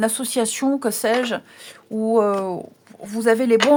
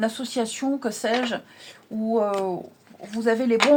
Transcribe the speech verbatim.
association, que sais-je, où euh, vous avez les bons